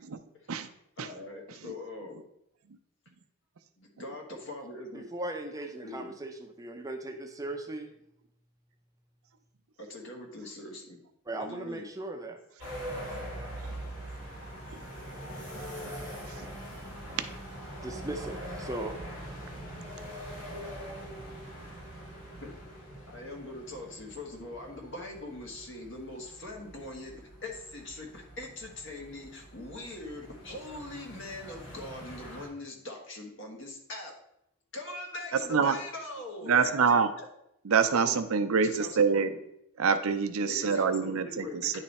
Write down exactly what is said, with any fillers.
All right, so uh, God the Father is. Before I engage in a conversation with you, are you going to take this seriously? I take everything seriously. Right, I want to make sure of that. Dismiss it. So I am going to talk to you. First of all, I'm the Bible machine, the most flamboyant, eccentric, entertaining, weird, holy man of God in the oneness doctrine on this app. Come on back that's to the not, Bible. That's not. That's not something great to say after he just said, "Are you going to take this?"